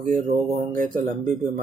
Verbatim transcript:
रोग होंगे तो लंबी बीमारी